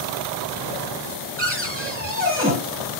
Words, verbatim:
(no speech)